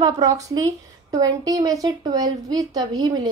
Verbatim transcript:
अप्रॉक्सली twenty में से twelve भी तभी मिलेगी